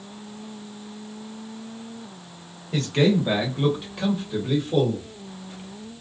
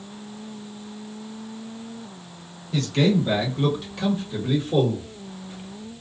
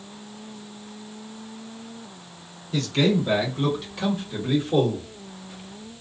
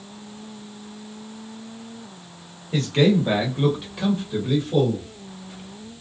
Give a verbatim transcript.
His game bag looked comfortably full.